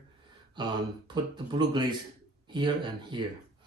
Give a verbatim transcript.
um, put the blue glaze here and here.